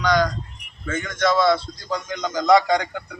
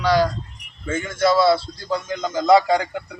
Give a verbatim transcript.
ಬೆಳಗಿನ ಜಾವ ಸುದ್ದಿ ಬಂದ ಮೇಲೆ ನಮ್ಮ ಎಲ್ಲಾ ಕಾರ್ಯಕರ್ತರು